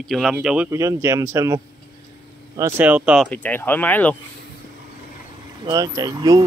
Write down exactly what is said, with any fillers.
Trường Lâm cho quý cô chú anh chị em xem luôn. Đó, xe ô tô thì chạy thoải mái luôn. Đó, chạy vui.